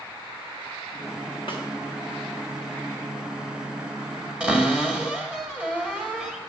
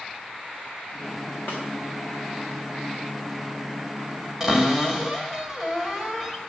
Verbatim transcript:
(no speech)